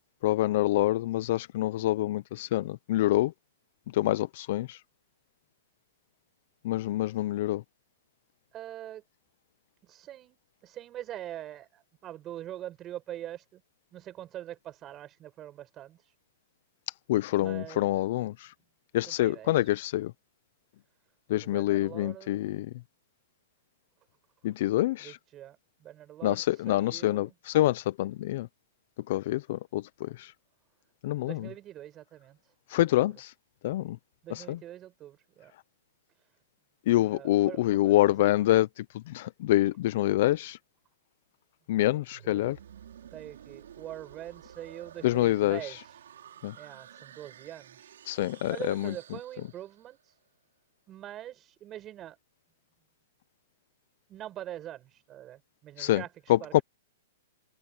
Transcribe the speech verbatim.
para o Bannerlord, mas acho que não resolveu muito a cena. Melhorou, meteu mais opções, mas, mas não melhorou. Uh, sim, sim, mas é pá, do jogo anterior para este, não sei quantos anos é que passaram, acho que ainda foram bastantes. Ui, foram, mas... foram alguns. Este saiu, quando é que este saiu? dois mil e vinte e dois? Não, sei, não, não saiu, não. Saiu antes da pandemia, do Covid ou, ou depois? Eu não me lembro. dois mil e vinte e dois, exatamente. Foi durante? Então, dois mil e vinte e dois de outubro, yeah. E o, o, o, o Warband é tipo dois mil e dez? Menos, se calhar. Tem aqui, o Warband saiu dois mil e dez. É. É, são doze anos. Sim, é, mas, é muito. Seja, foi um tempo. Improvement, mas imagina, não para dez anos, tá a ver? Imagina, sim, os gráficos com, para... com...